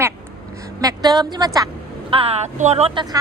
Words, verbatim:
แม็กแม็กเดิมที่มาจากตัวรถนะคะ